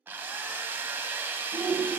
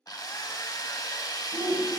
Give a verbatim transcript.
(no speech)